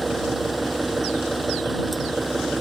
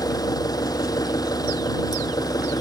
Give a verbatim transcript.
(no speech)